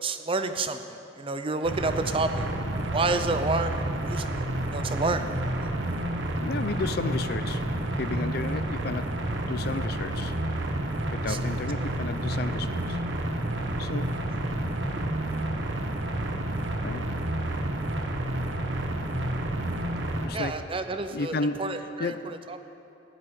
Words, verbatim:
it's learning something. You know, you're looking up a topic. Why is it? Why? You know, to learn. Yeah, we do some research. Giving internet, you cannot do some research. Without internet, you cannot do some research. So, it's like Yeah, that, that is you an can, important, very yeah, important topic.